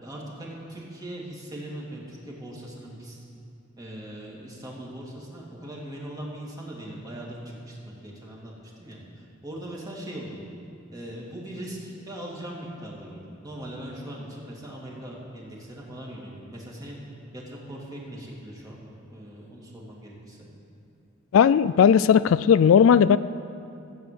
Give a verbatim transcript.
Artık hani Türkiye hisselerine, Türkiye borsasına, biz e, İstanbul borsasına o kadar güveni olan bir insan da değilim. Bayağıdır çıkmıştım, hani geçen anlatmıştım ya. Orada mesela şey oldu, e, bu bir risk ve alacağım miktar var. Normalde ben şu an için mesela Amerika endekslerine falan yöneliyorum. Mesela senin yatırım portföyün ne şekilde şu an? E, onu sormam gerekirse. Ben ben de sana katılıyorum. Normalde ben